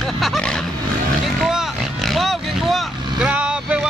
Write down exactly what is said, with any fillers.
Ginagawa! Wow, ginagawa! Grabe!